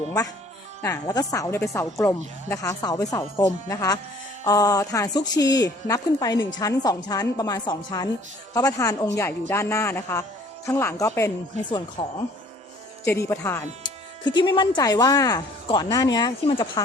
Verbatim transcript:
สูงป่ะอ่าแล้วก็เสาเนี่ยเป็นเสากลมนะคะเสาเป็นเสากลมนะคะเอ่อฐานซุกชีนับขึ้นไปหนึ่งชั้นสองชั้นประมาณสองชั้นพระประธานองค์ใหญ่อยู่ด้านหน้านะคะข้างหลังก็เป็นในส่วนของเจดีย์ประธานคือกิ๊บไม่มั่นใจว่าก่อนหน้านี้ที่มันจะพัง